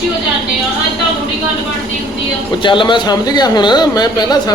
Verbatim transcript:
ਹੋ ਜਾਂਦੇ ਆ, ਏਦਾਂ ਥੋੜੀ ਗੱਲ ਬਣਦੀ ਹੁੰਦੀ ਆ। ਉਹ ਚੱਲ ਮੈਂ ਸਮਝ ਗਿਆ ਹੁਣ, ਮੈਂ ਪਹਿਲਾਂ